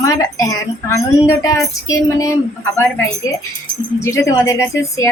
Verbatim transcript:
আমার আনন্দটা আজকে মানে ভাবার বাইরে, যেটা তোমাদের কাছে শেয়ার